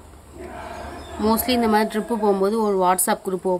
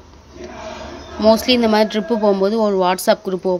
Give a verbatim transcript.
mostly இந்த மாதிரி trip போகும்போது ஒரு வாட்ஸ்அப் குரூப்